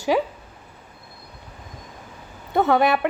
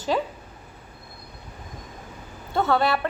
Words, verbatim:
છે. તો હવે આપણે